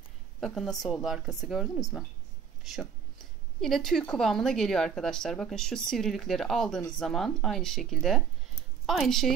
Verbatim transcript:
Bakın nasıl oldu arkası, gördünüz mü? Şu. Yine tüy kıvamına geliyor arkadaşlar. Bakın şu sivrilikleri aldığınız zaman aynı şekilde aynı şeyi